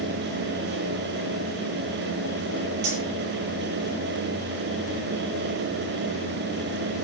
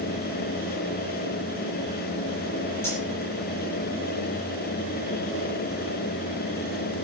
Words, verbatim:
(no speech)